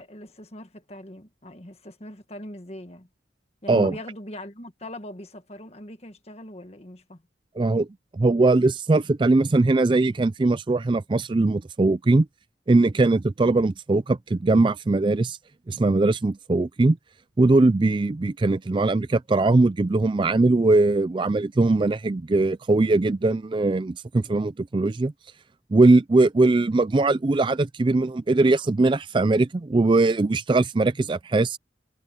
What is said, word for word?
الاستثمار في التعليم يعني هيستثمروا في التعليم ازاي يعني يعني هما اه بياخدوا بيعلموا الطلبة وبيسفروهم أمريكا يشتغلوا ولا ايه مش فاهمة. ما هو هو الاستثمار في التعليم مثلا هنا، زي كان في مشروع هنا في مصر للمتفوقين، ان كانت الطلبه المتفوقه بتتجمع في مدارس اسمها مدارس المتفوقين، ودول بي بي كانت المعونه الامريكيه بترعاهم وتجيب لهم معامل و- وعملت لهم مناهج قويه جدا، متفوقين في العلوم والتكنولوجيا. وال- و- والمجموعه الاولى عدد كبير منهم قدر ياخد منح في امريكا و- ويشتغل في مراكز ابحاث